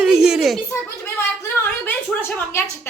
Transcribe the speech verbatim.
yeri. Bir saat boyunca benim ayaklarım ağrıyor. Ben hiç uğraşamam gerçekten.